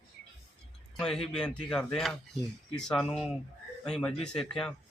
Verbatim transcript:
ਇਹੀ ਬੇਨਤੀ ਕਰਦੇ ਹਾਂ ਕਿ ਸਾਨੂੰ ਅਸੀਂ ਮਜ਼੍ਹਬੀ ਸਿੱਖ ਹਾਂ